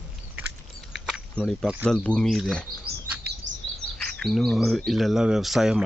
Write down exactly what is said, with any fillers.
ನೋಡಿ ಪಕ್ಕದಲ್ಲಿ ಭೂಮಿ ಇದೆ. ಇನ್ನು ಇಲ್ಲೆಲ್ಲ ವ್ಯವಸಾಯ